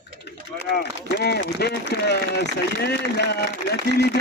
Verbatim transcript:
Voilà. Bon, donc euh, ça y est, la, la télévision.